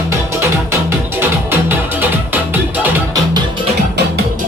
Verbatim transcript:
(no speech)